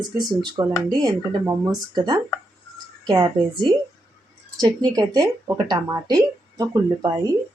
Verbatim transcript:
Piece ఉంచుకోవాలండి, ఎందుకంటే మోమోస్ కదా. Cabbage, చట్నీకి అయితే ఒక టమాటీ, ఒక ఉల్లిపాయ,